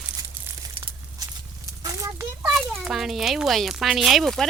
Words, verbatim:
પાણી આવ્યું અહીંયા પાણી આવ્યું પર